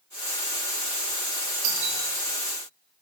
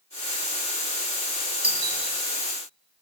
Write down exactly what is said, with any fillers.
(no speech)